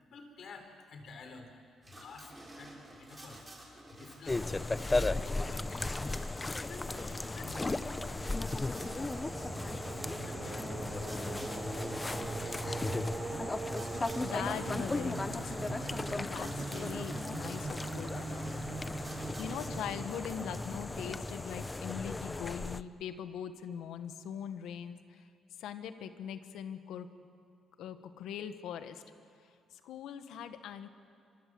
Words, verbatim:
People clap at dialogue, fast and beautiful. This এই যে ট্রাক্টরে Lass mich eigentlich ganz unten ran, hast du direkt schon so You know, childhood in Lucknow tasted like Imli ki Goli, paper boats in monsoon rains, Sunday picnics in Kur- uh, Kukrel forest. Schools had an